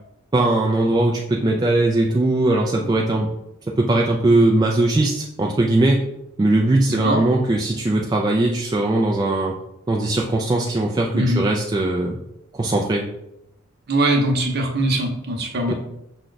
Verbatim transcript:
pas un endroit où tu peux te mettre à l'aise et tout. Alors ça peut être un ça peut paraître un peu «masochiste» entre guillemets, mais le but c'est vraiment que si tu veux travailler, tu sois vraiment dans un dans des circonstances qui vont faire que tu Mmh. restes, heu, concentré. Ouais, dans de super conditions, dans de super bon